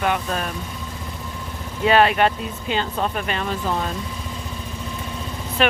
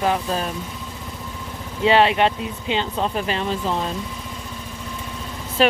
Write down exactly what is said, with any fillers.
about them. Yeah, I got these pants off of Amazon. So